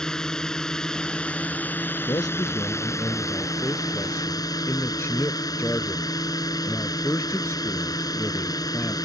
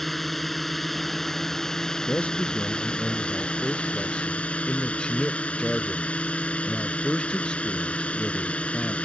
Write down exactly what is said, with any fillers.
Let's begin and end with our first lesson in the Chinook jargon and our first experience with a plant